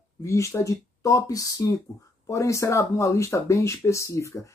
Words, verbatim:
lista de top cinco, porém será uma lista bem específica.